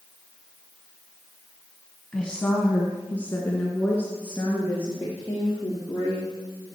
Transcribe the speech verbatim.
I saw her, he said in a voice that sounded as if it came from the grave.